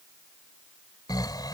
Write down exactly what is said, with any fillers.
(no speech)